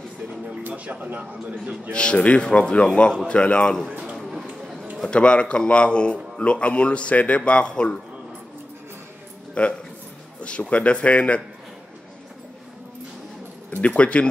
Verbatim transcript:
Chérif radiyallahu taala anhu fa tabarakallahu lu amul seede baaxul su ko defee nag di ko ci